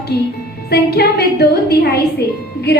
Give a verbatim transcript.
की संख्या में दो तिहाई से